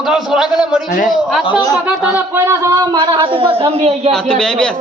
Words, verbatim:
પગાર સોળા ગલે મરી ગયો આ તો પગાર તારા કોઈના સાલા મારા હાથ ઉપર જમ બે ગયા આ તો બે બે